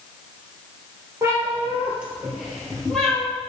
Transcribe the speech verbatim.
(no speech)